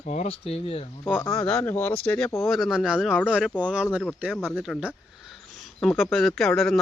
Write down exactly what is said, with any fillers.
Forest area ആ അതാണ് forest area പോകരുതെന്ന് തന്നെ, അതിനും അവിടെ വരെ പോകാമെന്നൊരു പ്രത്യേകം പറഞ്ഞിട്ടുണ്ട്. നമുക്കപ്പോൾ ഇതൊക്കെ അവിടെ വരെ